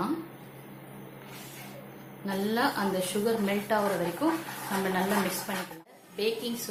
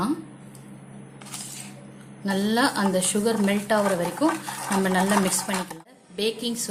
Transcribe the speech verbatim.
நல்லா அந்த sugar melt ஆகிற வரைக்கும் நம்ம நல்லா மிக்ஸ் பண்ணிக்கலாம். பேக்கிங்